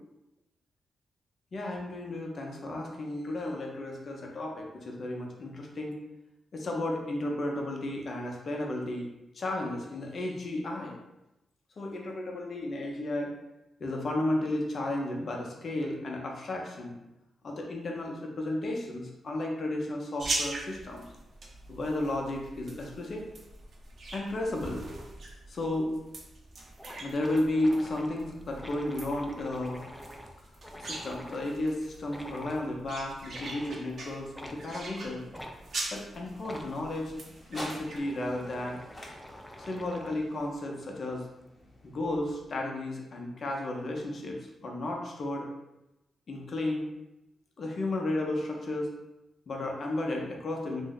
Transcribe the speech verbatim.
Yeah, I'm doing good. Thanks for asking. Today, I would like to discuss a topic which is very much interesting. It's about interpretability and explainability challenges in the A G I. So, interpretability in A G I is fundamentally challenged by the scale and abstraction of the internal representations, unlike traditional software systems, where the logic is explicit and traceable. So, there will be some things that going beyond uh, system. The A G S systems rely on the vast distributed networks of the parameters that encode knowledge implicitly rather than symbolically. Concepts such as goals, strategies, and casual relationships are not stored in clean, the human readable structures but are embedded across the